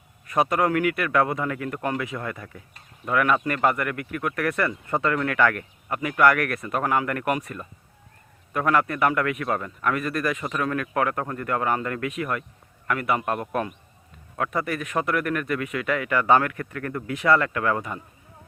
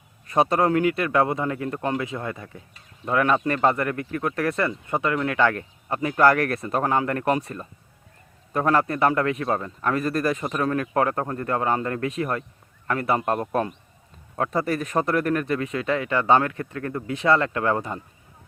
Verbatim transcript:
সতেরো মিনিটের ব্যবধানে কিন্তু কম বেশি হয়ে থাকে। ধরেন আপনি বাজারে বিক্রি করতে গেছেন সতেরো মিনিট আগে, আপনি একটু আগে গেছেন, তখন আমদানি কম ছিল, তখন আপনি দামটা বেশি পাবেন। আমি যদি যাই সতেরো মিনিট পরে, তখন যদি আবার আমদানি বেশি হয়, আমি দাম পাবো কম। অর্থাৎ এই যে সতেরো দিনের যে বিষয়টা, এটা দামের ক্ষেত্রে কিন্তু বিশাল একটা ব্যবধান।